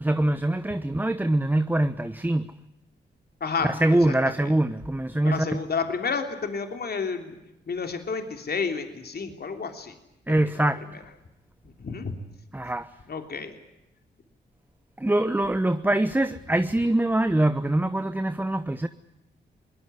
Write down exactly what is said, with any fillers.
O sea, comenzó en el treinta y nueve y terminó en el cuarenta y cinco. Ajá. La segunda, la segunda. Comenzó en la esa... segunda. La primera que terminó como en el mil novecientos veintiséis, veinticinco, algo así. Exacto. Uh-huh. Ajá. Ok. Lo, lo, los países, ahí sí me vas a ayudar, porque no me acuerdo quiénes fueron los países